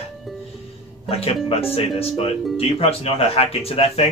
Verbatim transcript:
I kept about to say this, but do you perhaps know how to hack into that thing?